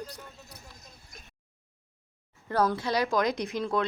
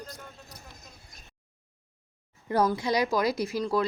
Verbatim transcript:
রং খেলার পরে টিফিন করলাম।